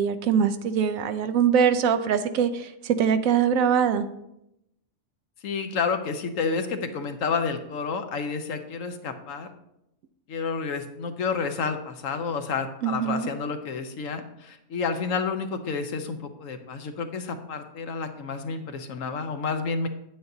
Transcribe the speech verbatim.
¿Qué más te llega? ¿Hay algún verso o frase que se te haya quedado grabada? Sí, claro que sí, te ves que te comentaba del coro, ahí decía: "Quiero escapar, quiero regres no quiero regresar al pasado", o sea, Ujú. parafraseando lo que decía, y al final lo único que deseo es un poco de paz. Yo creo que esa parte era la que más me impresionaba, o más bien me